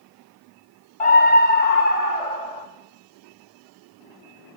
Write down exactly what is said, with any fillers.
(no speech)